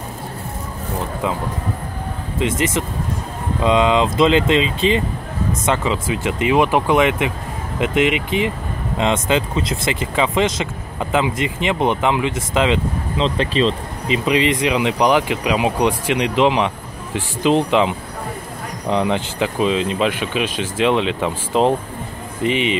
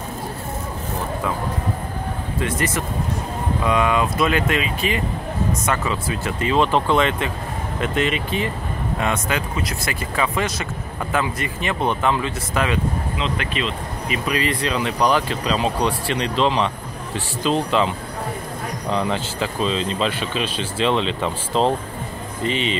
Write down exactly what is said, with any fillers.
Вот там вот. То есть здесь вот э, вдоль этой реки сакура цветет. И вот около этой, этой реки э, стоит куча всяких кафешек. А там, где их не было, там люди ставят, ну, вот такие вот импровизированные палатки, вот прямо около стены дома. То есть стул там, э, значит, такую небольшую крышу сделали, там стол. И